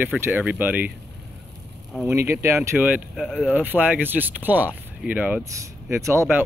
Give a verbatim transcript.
different to everybody. Uh, when you get down to it, uh, a flag is just cloth. You know, it's it's all about